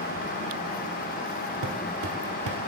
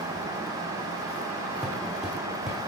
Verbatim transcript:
(no speech)